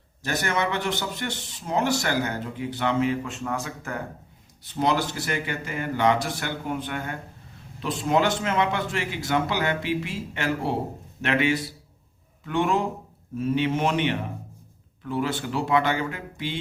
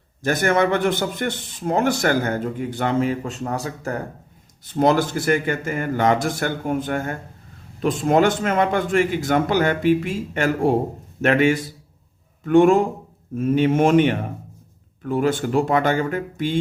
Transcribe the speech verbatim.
जैसे हमारे पास जो सबसे स्मॉलेस्ट सेल है, जो कि एग्जाम में ये क्वेश्चन आ सकता है, स्मॉलेस्ट किसे कहते हैं, लार्जेस्ट सेल कौन सा है। तो स्मॉलेस्ट में हमारे पास जो एक एग्जांपल है P P L O, that is pleuropneumonia. Pleuro इसके दो पार्ट आगे बढ़े, पी